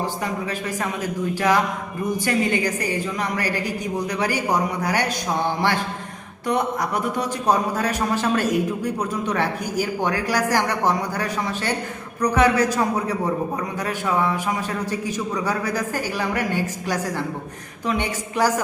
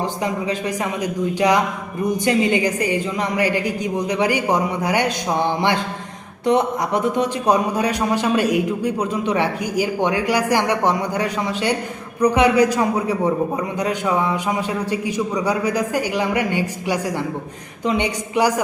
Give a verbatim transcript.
অবস্থান প্রকাশ পাইছে, আমাদের দুইটা রুলসে মিলে গেছে, এই জন্য আমরা এটাকে কি বলতে পারি, কর্মধারায় সমাস। তো আপাতত হচ্ছে কর্মধারায় সমাস আমরা এইটুকুই পর্যন্ত রাখি। এর পরের ক্লাসে আমরা কর্মধারায় সমাসের প্রকারভেদ সম্পর্কে পড়বো। কর্মধারায় সমাসের হচ্ছে কিছু প্রকারভেদ আছে, এগুলো আমরা নেক্সট ক্লাসে জানবো। তো নেক্সট ক্লাস